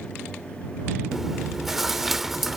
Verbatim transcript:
(no speech)